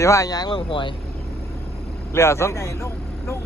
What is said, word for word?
สิพายางลงหวยเหลือสม